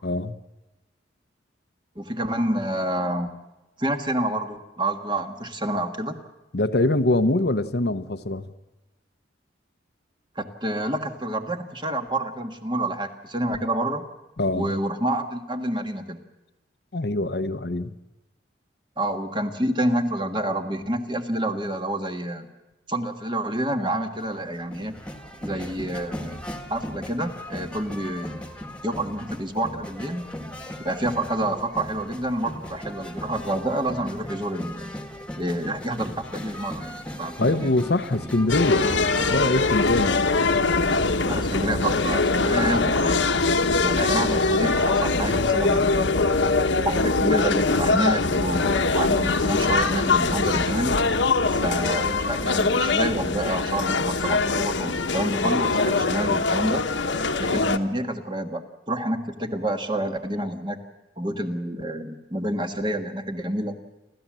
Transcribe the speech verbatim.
اه. وفي كمان آه، في هناك سينما برضو لو عاوز بقى نخش سينما او كده. ده تقريبا جوه مول ولا سينما منفصله؟ كانت آه، لا كانت في الغردقه، كانت في شارع بره كده، مش في مول ولا حاجه، كانت سينما كده بره. اه. و- ورحناها قبل قبل المارينا كده. ايوه ايوه ايوه. اه وكان في إيه تاني هناك في الغردقه يا ربي، هناك في الف ليله وليله اللي هو زي آه، فندق الف ليله وليله، بيعمل كده لا، يعني ايه، زي آه، حفله كده آه، كل يوم في الاسبوع كده بالليل، يبقى فيها كذا فقره حلوه جدا برضه، بتبقى حلوه اللي بيروح الغردقه لازم يروح يزور ال- يحضر الحفله دي مره. طيب وصح اسكندريه، اخبارها ايه اسكندريه؟ اسكندريه تحفه، اسكندريه هي المعنى الكبير او المعنى الاساسي. بحر اسكندريه ده بيبقى عندها ال- عندك كمان شويه نادي عندك كمان. ف لا زي الغردقه شرم مرسى مطروح والكلام ده كله الساحل الشمالي والكلام ده، لكن هي كذكريات بقى تروح هناك تفتكر بقى الشوارع القديمه اللي هناك، وبيوت ال- المباني الاثريه اللي هناك الجميله.